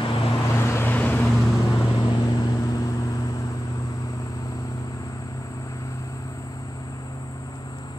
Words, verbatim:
(no speech)